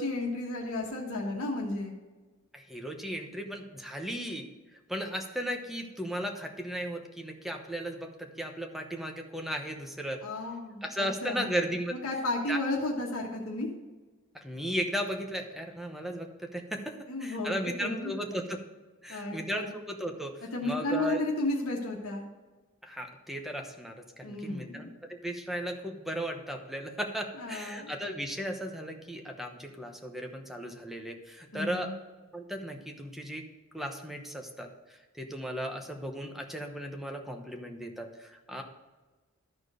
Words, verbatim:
Entry झाली असंच झालं ना म्हणजे. हिरोची एंट्री पण झाली. पण असतं ना, की तुम्हाला खात्री नाही होत, की नक्की आपल्यालाच बघतात, की आपल्या पाठीमागे कोण आहे दुसरं. आ, असं असतं ना अच्छा. मग काय गर्दीमध्ये. पाठी त्या वळत होता सारखं तुम्ही? मी एकदा बघितलं, यार हां, मलाच बघतात आहे. आता बहुतेक बहुतेक मित्रांसोबत होतो. अच्छा. मित्रांसोबत होतो. अच्छा मग मित्रांमध्ये तरी तुम्हीच बेस्ट होता. हां, ते तर असणारच. कारण की हं. मित्रांमध्ये बेस्ट राहायला खूप बरं वाटतं आपल्याला. हां. आता विषय असा झाला, की आता आमचे क्लास वगैरे पण चालू झालेले. हं, तर अ, हं. म्हणतात ना, की तुमचे जे क्लासमेट्स असतात, ते तुम्हाला असं बघून अचानकपणे तुम्हाला कॉम्प्लिमेंट देतात.